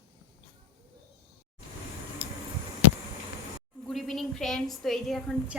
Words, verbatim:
good evening friends, তো এই যে এখন